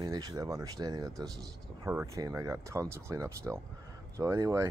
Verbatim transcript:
I mean, they should have understanding that this is a hurricane. I got tons of cleanup still. So anyway,